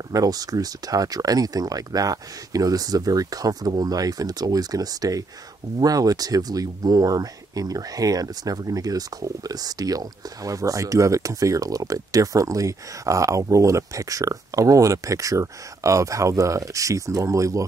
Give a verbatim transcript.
metal screws to touch or anything like that. You know, this is a very comfortable knife, and it's always going to stay relatively warm in your hand. It's never going to get as cold as steel. However, so, I do have it configured a little bit differently. Uh, I'll roll in a picture. I'll roll in a picture of how the sheath normally looks.